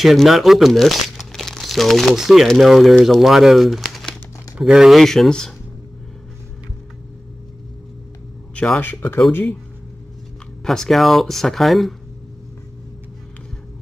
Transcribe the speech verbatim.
have not opened this, so we'll see. I know there's a lot of variations. Josh Okogie, Pascal Siakam,